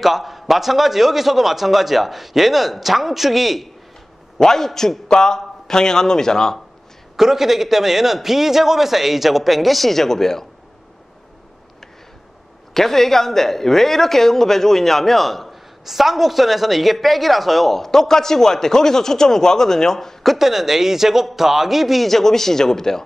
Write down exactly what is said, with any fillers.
그러니까 마찬가지 여기서도 마찬가지야. 얘는 장축이 와이축과 평행한 놈이잖아. 그렇게 되기 때문에 얘는 B제곱에서 A제곱 뺀 게 C제곱이에요. 계속 얘기하는데 왜 이렇게 언급해주고 있냐면 쌍곡선에서는 이게 백이라서요. 똑같이 구할 때 거기서 초점을 구하거든요. 그때는 A제곱 더하기 B제곱이 C제곱이 돼요.